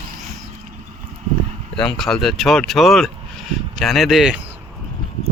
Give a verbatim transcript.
एकदम खालते छोड़ छोड़ जाने दे।